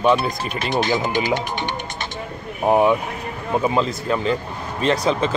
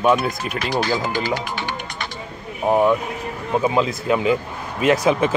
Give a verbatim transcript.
बाद में इसकी फ़िटिंग हो गई अल्हम्दुलिल्लाह और मुकम्मल इसकी हमने वी एक्स एल पे